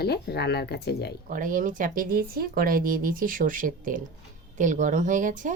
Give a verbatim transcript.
তাহলে রান্নার কাছে যাই। কড়াই আমি চাপিয়ে দিয়েছি, কড়াই দিয়ে দিয়েছি সর্ষের তেল। তেল গরম হয়ে গেছে,